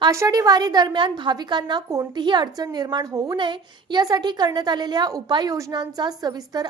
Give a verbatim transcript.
आषाढी वारी दरम्यान भाविकांना कोणतीही अडचण निर्माण होऊ नये यासाठी करण्यात आलेल्या उपाययोजनांचा सविस्तर